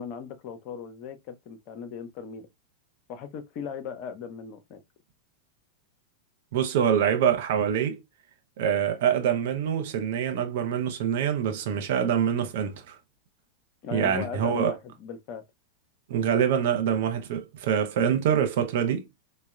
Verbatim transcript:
من عندك لوتارو ازاي الكابتن بتاع نادي انتر ميلان، وحاسس في لعيبه اقدم منه هناك. بص، هو اللعيبة حواليه آه، أقدم منه سنيا، أكبر منه سنيا، بس مش أقدم منه في إنتر. ايوه هو يعني اقدم هو واحد بالفعل. غالبا أقدم واحد في, في, في إنتر الفترة دي.